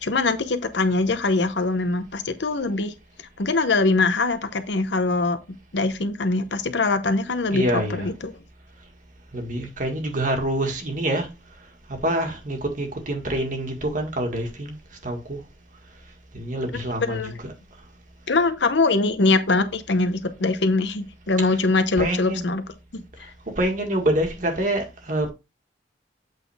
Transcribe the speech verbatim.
Cuma nanti kita tanya aja kali ya kalau memang pasti itu lebih mungkin agak lebih mahal ya paketnya kalau diving kan ya. Pasti peralatannya kan lebih iya, proper iya. gitu. Lebih kayaknya juga harus ini ya. Apa ngikut-ngikutin training gitu kan kalau diving setauku. Jadinya lebih lama Bener. juga. Emang kamu ini niat banget nih pengen ikut diving nih? Gak mau cuma celup-celup snorkel? Aku pengen nyoba diving katanya uh,